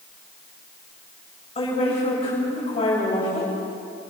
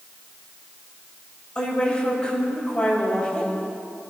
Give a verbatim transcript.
Are you ready for a coup requiring a muffin?